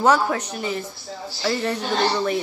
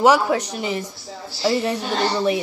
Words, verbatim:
One question is, are you guys really related?